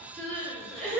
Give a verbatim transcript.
(no speech)